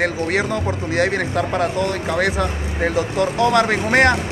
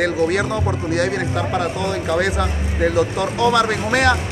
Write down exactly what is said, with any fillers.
El Gobierno de Oportunidad y Bienestar para Todo, en cabeza del doctor Omar Benjumea,